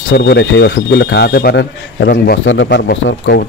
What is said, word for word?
বছর করে সেই ওষুধগুলো খাওয়াতে পারেন এবং বছরের পর বছর